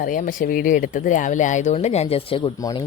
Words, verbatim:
അറിയാം, പക്ഷേ വീഡിയോ എടുത്തത് രാവിലെ ആയതുകൊണ്ട് ഞാൻ ജസ്റ്റ് ഗുഡ് മോർണിംഗ്